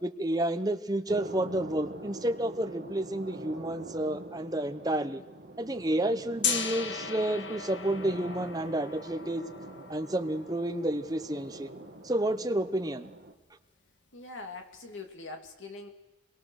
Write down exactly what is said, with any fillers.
with A I in the future for the work instead of uh, replacing the humans uh, and the entirely. I think A I should be used uh, to support the human and the adaptabilities and some improving the efficiency. So, what's your opinion? Yeah, absolutely. Upskilling